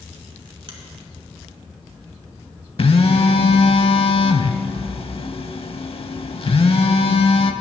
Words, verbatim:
(no speech)